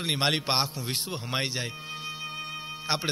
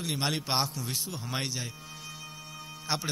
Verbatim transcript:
ની માલિપા આખું વિશ્વ હમાઈ જાય. આપણે